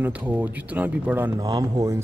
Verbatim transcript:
हो, जितना भी बड़ा नाम हो